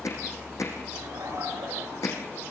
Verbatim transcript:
(no speech)